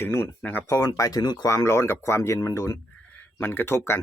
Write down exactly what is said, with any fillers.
ถึงนู่นนะครับเพราะมันไปถึงนู่นความร้อนกับความเย็นมันโดนมันกระทบกัน